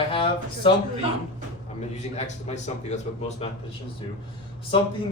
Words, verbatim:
I have something, I'm using X as my something, that's what most mathematicians do, something